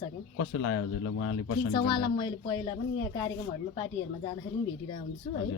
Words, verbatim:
सक्यौँ। कस्तो लाग्यो हजुरलाई उहाँले? ठिक छ, उहाँलाई मैले पहिला पनि यहाँ कार्यक्रमहरूमा पार्टीहरूमा जाँदाखेरि पनि भेटिरहेको हुन्छु है।